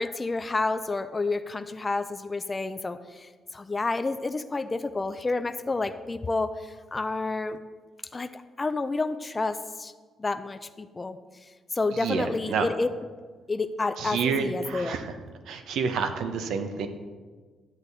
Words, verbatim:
to your house or or your country house, as you were saying. So so yeah, it is it is quite difficult here in Mexico. Like people are like, I don't know, we don't trust that much people. So Yeah, definitely it no. it it, it as easy Here, as there. here happened the same thing.